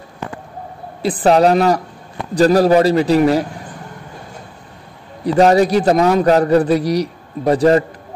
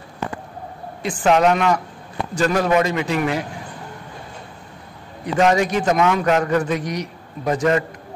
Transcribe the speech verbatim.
इस सालाना general body meeting में इदारे की तमाम कारकर्दगी, बजट,